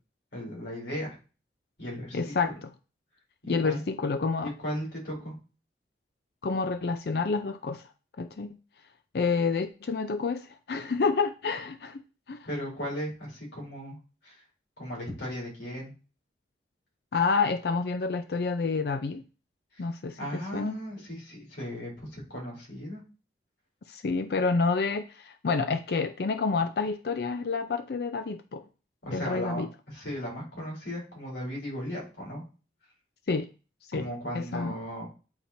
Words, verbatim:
el- la idea y el versículo. Exacto. Y ¿Y el cuál, versículo, y cómo, cuál te tocó? cómo relacionar las dos cosas, ¿cachai? Eh, de hecho, me tocó ese. Pero ¿cuál es así como, como la historia de quién? Ah, estamos viendo la historia de David. No sé si te suena. Ah, sí, sí, se puso conocida. Sí, pero no de... Bueno, es que tiene como hartas historias en la parte de David, po, O el sea, rey la, David. sí, la más conocida es como David y Goliat, po, ¿no? Sí, sí, Como esa. cuando